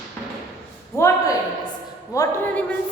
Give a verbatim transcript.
Water animals. Water animals